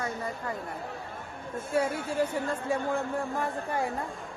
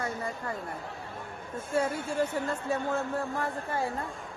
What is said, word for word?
काही नाही काही नाही तर त्या रिझर्वेशन नसल्यामुळं माझं काय ना